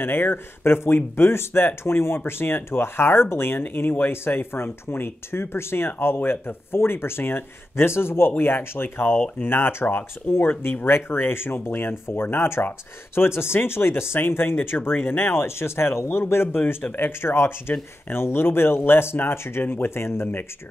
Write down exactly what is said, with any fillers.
air. But if we boost that twenty-one percent to a higher blend, anyway, say from twenty-two percent all the way up to forty percent, this is what we actually call nitrox, or the recreational blend for nitrox. So it's essentially the same thing that you're breathing now. It's just had a little bit of boost of extra oxygen and a little bit of less nitrogen within the mixture.